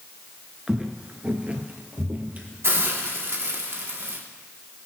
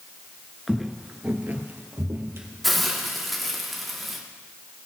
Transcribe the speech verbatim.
(no speech)